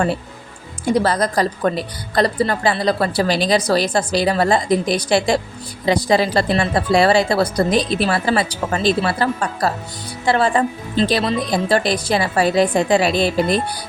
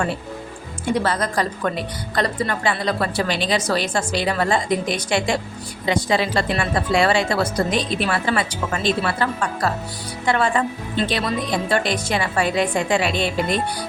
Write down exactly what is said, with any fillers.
అని ఇది బాగా కలుపుకోండి. కలుపుతున్నప్పుడు అందులో కొంచెం వెనిగర్, సోయా సాస్ వేయడం వల్ల దీని టేస్ట్ అయితే రెస్టారెంట్లో తిన్నంత ఫ్లేవర్ అయితే వస్తుంది. ఇది మాత్రం మర్చిపోకండి, ఇది మాత్రం పక్కా. తర్వాత ఇంకేముంది, ఎంతో టేస్టీ అయిన ఫ్రైడ్ రైస్ అయితే రెడీ అయిపోయింది.